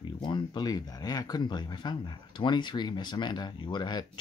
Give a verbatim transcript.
You won't believe that. Yeah, I couldn't believe I found that. twenty-three, Miss Amanda. You would have had